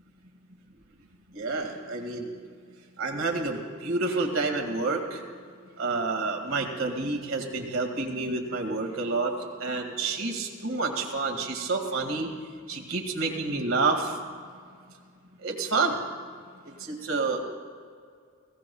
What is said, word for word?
Yeah, I mean, I'm having a beautiful time at work. Uh, my colleague has been helping me with my work a lot, and she's too much fun. She's so funny. She keeps making me laugh. It's fun. It's it's a